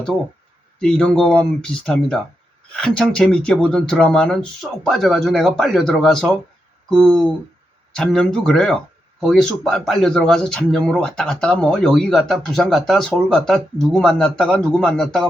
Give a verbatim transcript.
또 이런 거와 비슷합니다. 한창 재밌게 보던 드라마는 쏙 빠져가지고 내가 빨려 들어가서 그 잡념도 그래요. 거기에 쑥 빨려 들어가서 잡념으로 왔다 갔다가 뭐 여기 갔다 부산 갔다가 서울 갔다 누구 만났다가 누구 만났다가